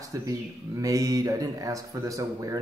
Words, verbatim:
to be made. I didn't ask for this awareness.